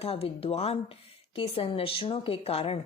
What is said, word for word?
तथा विद्वान के संरक्षणों के कारण